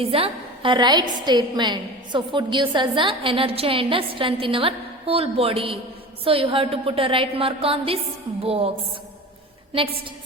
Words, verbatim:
is a, a right statement. So food gives us the energy and the strength in our whole body. So you have to put a right mark on this box. Next.